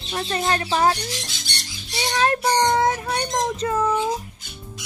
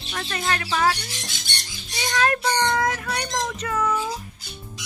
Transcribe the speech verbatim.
Want to say hi to Bobby? Say hi, Bud. Hi, Mojo.